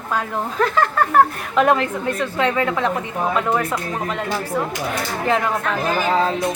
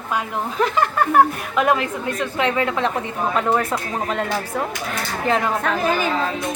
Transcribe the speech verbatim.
Follow. Wala, may, may subscriber na pala ko dito. Mga followers ako, mga kalalab. So, yan ako follow.